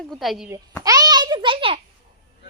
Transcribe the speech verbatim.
গুতাই দিবে এই এই যে যাই না